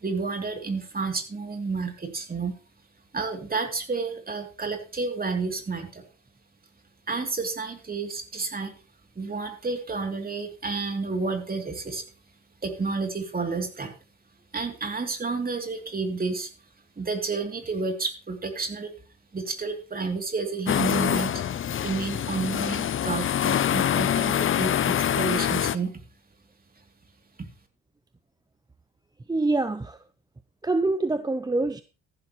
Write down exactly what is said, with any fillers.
rewarded in fast moving markets, you know. Uh, that's where uh, collective values matter. As societies decide what they tolerate and what they resist, technology follows that. And as long as we keep this, the journey towards protectional digital privacy as a human right remain ongoing thought and explorations in. Yeah, coming to the conclusion.